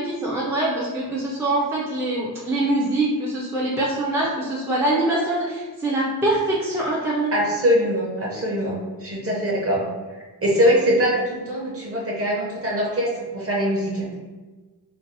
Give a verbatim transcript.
qui sont incroyables parce que que ce soit en fait les les musiques, que ce soit les personnages, que ce soit l'animation, c'est la perfection incarnée. Absolument, absolument. Je suis tout à fait d'accord et c'est vrai que c'est pas tout le temps où tu vois que tu as carrément tout un orchestre pour faire les musiques.